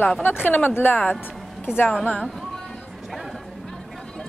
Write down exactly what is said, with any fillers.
בוא נתחיל עם הדלת, כי זה העונה.